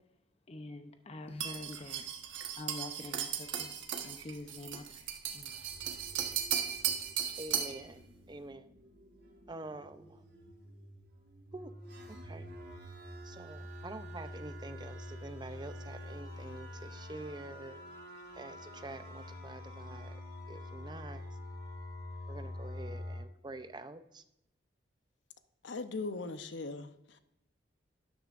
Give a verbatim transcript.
And I affirm that I'm walking in my purpose. In Jesus' name, I pray. Amen. Amen. Um. Whew, okay. So I don't have anything else. Does anybody else have anything to share? Add, subtract, multiply, divide. If not, we're gonna go ahead and pray out. I do want to share.